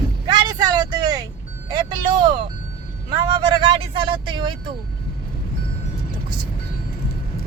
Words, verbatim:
गाडी चालवतोय. ए पिल्लू, मामा बरं गाडी चालवतोय होय तू.